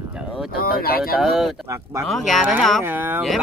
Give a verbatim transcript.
Trời ơi, từ từ từ từ. Nó ra đấy không? Dễ